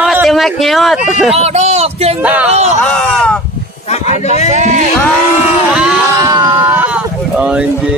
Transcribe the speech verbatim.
Tim mạch nyeot. Dok, jeung dok. Anjing.